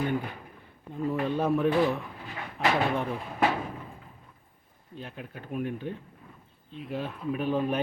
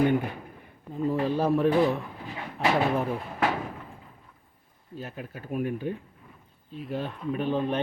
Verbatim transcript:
ನಿನಗೆ ನಾನು ಎಲ್ಲ ಮರಿಗಳು ಆ ಕಡೆ ಅದಾರು ಈ ಆ ಕಡೆ ಕಟ್ಕೊಂಡಿನಿ ರೀ. ಈಗ ಮಿಡಲ್ ಒಂದು ಲೈನ್